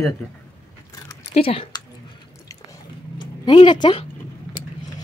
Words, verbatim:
तीठा नहीं रचा